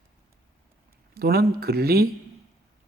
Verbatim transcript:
또는 글리